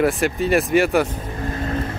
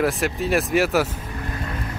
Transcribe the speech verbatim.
Yra septynias vietas